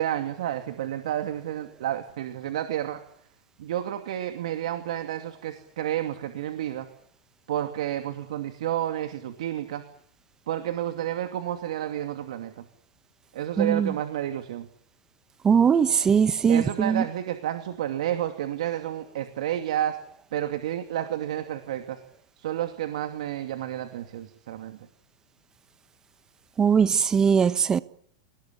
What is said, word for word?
de años, ¿sabes? Si pierde la civilización, la civilización de la Tierra, yo creo que me iría a un planeta de esos que creemos que tienen vida, porque por sus condiciones y su química, porque me gustaría ver cómo sería la vida en otro planeta. Eso sería lo que Mm. más me da ilusión. Uy, sí, sí, Esos planetas sí. que sí que están súper lejos, que muchas veces son estrellas, pero que tienen las condiciones perfectas, son los que más me llamaría la atención, sinceramente. Uy, sí, excelente.